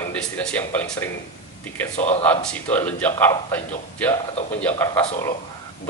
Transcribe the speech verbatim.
Destinasi yang paling sering tiket soal habis itu adalah Jakarta Jogja ataupun Jakarta Solo.